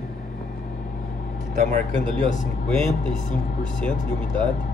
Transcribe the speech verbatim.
que está marcando ali, ó, cinquenta e cinco por cento de umidade.